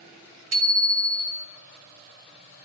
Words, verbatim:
(no speech)